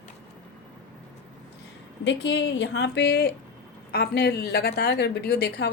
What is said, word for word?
देखिए यहाँ पे आपने लगातार अगर वीडियो देखा